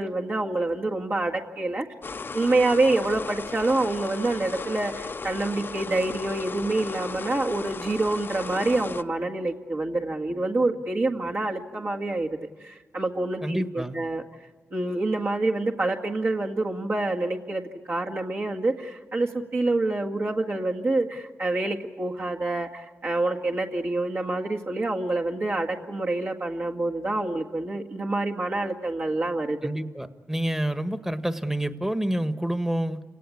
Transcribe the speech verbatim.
வந்து அவங்கள வந்து ரொம்ப அடக்கையில. உண்மையாவே எவ்வளோ படிச்சாலும் அவங்க வந்து அந்த இடத்துல தன்னம்பிக்கை, தைரியம் எதுவுமே இல்லாமனா ஒரு ஜீரோன்ற மாரி அவங்க மனநிலைக்கு வந்துடுறாங்க. இது வந்து ஒரு பெரிய மன அழுத்தமாவே ஆயிருது. நமக்கு ஒண்ணும் கண்டிப்பா. தெரியல. ம் இந்த மாதிரி வந்து பல பெண்கள் வந்து ரொம்ப நினைக்கிறதுக்கு காரணமே வந்து, அந்த சுத்தியில உள்ள உறவுகள் வந்து அ வேலைக்கு போகாத, அ உனக்கு என்ன தெரியும்? இந்த மாதிரி சொல்லி அவங்கள வந்து அடக்குமுறையில பண்ணும்போது தான் அவங்களுக்கு வந்து இந்த மாரி மன அழுத்தங்கள்லாம் வருது. கண்டிப்பா. நீங்க ரொம்ப கரெக்ட்டா சொன்னீங்க. இப்போ நீங்க உங்க குடும்பம்